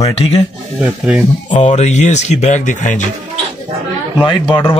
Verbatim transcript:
ठीक है, बेहतरीन। और ये इसकी बैग दिखाएं जी, लाइट बॉर्डर